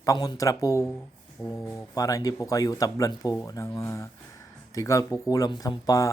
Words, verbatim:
pangontra po o para hindi po kayo tablan po ng uh, tigal po kulang sampa